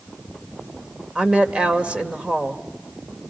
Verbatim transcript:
I met Alice in the hall.